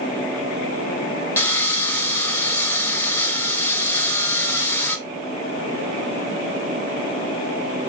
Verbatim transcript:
(no speech)